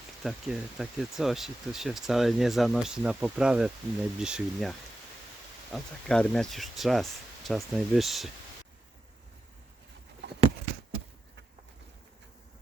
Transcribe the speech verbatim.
Takie, takie coś i tu się wcale nie zanosi na poprawę w najbliższych dniach. A zakarmiać już czas, czas najwyższy.